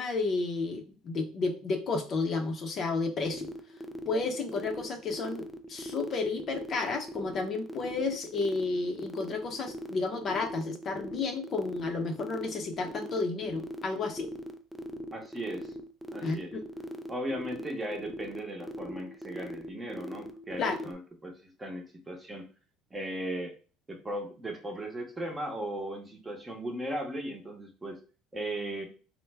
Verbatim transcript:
de, de, de, de costo, digamos, o sea, o de precio. Puedes encontrar cosas que son súper, hiper caras, como también puedes eh, encontrar cosas, digamos, baratas, estar bien con a lo mejor no necesitar tanto dinero, algo así. Así es, así es. Obviamente ya depende de la forma en que se gane el dinero, ¿no? Porque hay claro. personas que pues están en situación eh, de, pro, de pobreza extrema o en situación vulnerable y entonces pues... Eh,